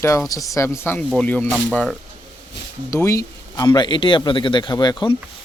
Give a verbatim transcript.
এটা হচ্ছে Samsung volume number দুই, আমরা এটাই আপনাদেরকে দেখাবো এখন।